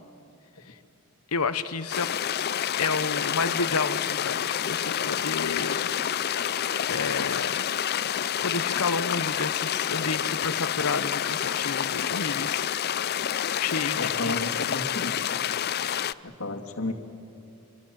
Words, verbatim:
Eu acho que isso é, é o mais legal, assim, cara. Você poder, é, poder ficar longe desses ambientes super saturados e cansativos e cheios de...